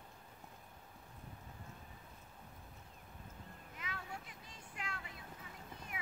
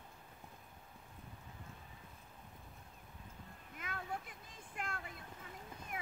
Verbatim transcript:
Now look at me, Sally. I'm coming here.